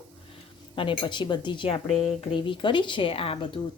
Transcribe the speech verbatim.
અને પછી બધી જે આપણે ગ્રેવી કરી છે આ બધું